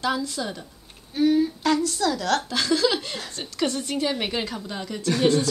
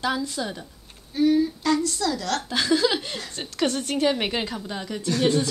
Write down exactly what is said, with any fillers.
单色的。嗯，单色的。可是今天每个人看不到，可是今天是